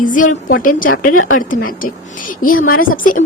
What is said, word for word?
Easy और important chapter है arithmetic. ये हमारा सबसे